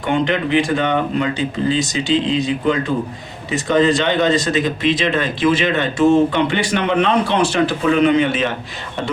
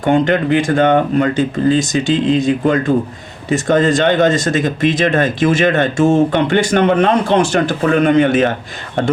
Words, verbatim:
Counted with the multiplicity is equal to, तो इसका जो जाएगा जैसे देखिए पी जेड है, क्यू जेड है, to complex number non constant polynomial दिया है।